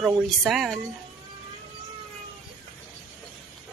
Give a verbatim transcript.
Rizal.